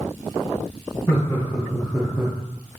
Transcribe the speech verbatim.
(no speech)